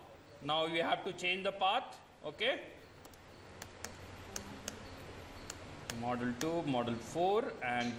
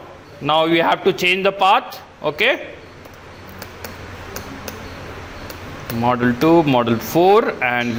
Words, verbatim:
Now we have to change the path. Okay. Model two, model four, and